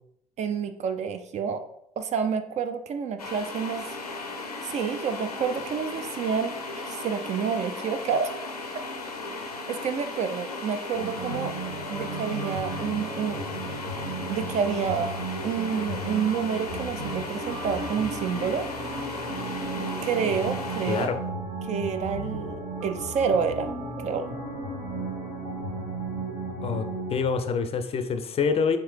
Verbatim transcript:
En mi colegio, o sea, me acuerdo que en una clase nos, sí, yo me acuerdo que nos decían, ¿será que me voy a equivocar? Es que me acuerdo, me acuerdo como de que había un, un- de que había un, un número que nos representaba como un símbolo. Creo, creo Claro. que era el, el cero, era, creo. Ok, vamos a revisar si es el cero